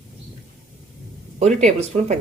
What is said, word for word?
ഒരു table spoon